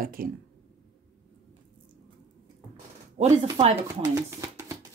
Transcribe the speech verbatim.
What is the five of coins?